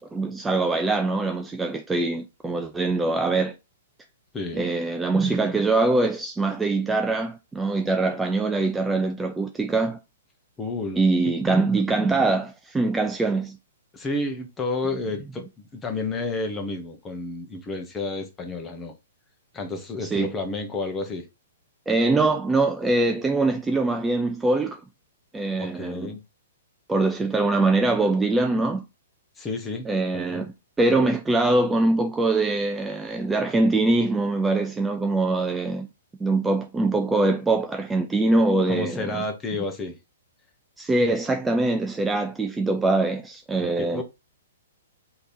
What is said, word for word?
salgo a bailar, ¿no? La música que estoy como yendo a ver. Sí. Eh, la música que yo hago es más de guitarra, ¿no? Guitarra española, guitarra electroacústica Cool. y, can- y cantada, canciones. Sí, todo, eh, to- también eh, lo mismo, con influencia española, ¿no? ¿Cantas estilo Sí. flamenco o algo así? Eh, no, no, eh, tengo un estilo más bien folk, Ok, eh, por decirte de alguna manera, Bob Dylan, ¿no? sí, sí, Eh, pero mezclado con un poco de, de argentinismo, me parece, ¿no? Como de, de un pop, un poco de pop argentino o como de... Cerati o así. Sí, exactamente, Cerati, Fito Páez. Ok, eh, vo-